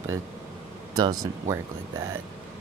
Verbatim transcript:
But it doesn't work like that.